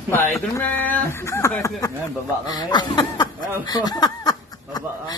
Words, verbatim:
Spider-Man! Yan, baba ka ngayon. Baba ka.